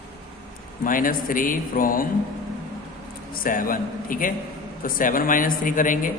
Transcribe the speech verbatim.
Minus three from seven, ठीक है। तो सेवन माइनस थ्री करेंगे